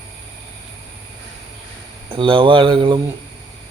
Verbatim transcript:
എല്ലാ വാഴകളും